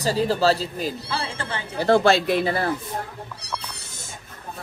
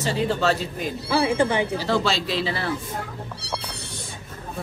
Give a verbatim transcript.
Sa dito, budget meal. Oh, ito budget. Ito, five K na lang.